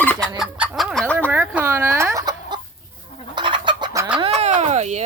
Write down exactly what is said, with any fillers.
He's done it. Oh, another Americana. Oh, yeah.